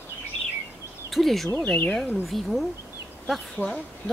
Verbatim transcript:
Tous les jours d'ailleurs, nous vivons parfois dans